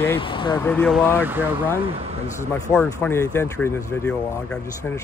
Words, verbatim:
eighth uh, video log uh, run. And this is my four hundred twenty-eighth entry in this video log. I've just finished